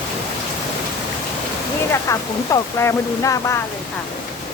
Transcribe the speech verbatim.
นี่แหละค่ะฝนตกแรงมาดูหน้าบ้านเลยค่ะ